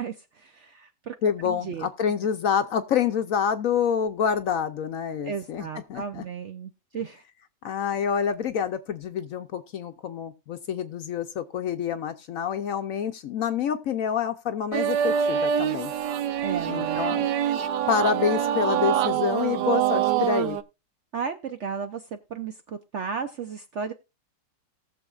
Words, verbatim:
Porque Que bom, aprendi. aprendizado aprendizado guardado, né, esse. Exatamente. Ai, olha, obrigada por dividir um pouquinho como você reduziu a sua correria matinal e realmente, na minha opinião, é a forma mais efetiva também. Então, parabéns pela decisão e boa sorte por aí. Ai, obrigada a você por me escutar, essas histórias